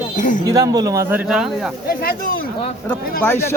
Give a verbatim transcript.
কি দাম বললো মাঝারিটা? বাইশশো